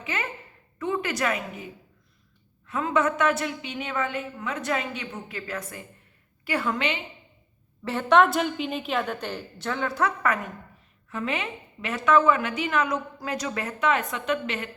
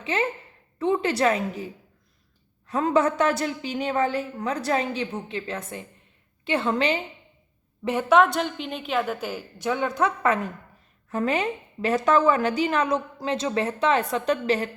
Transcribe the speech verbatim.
के टूट जाएंगे। हम बहता जल पीने वाले मर जाएंगे भूखे प्यासे। कि हमें बहता जल पीने की आदत है, जल अर्थात पानी, हमें बहता हुआ नदी नालों में जो बहता है, सतत बहता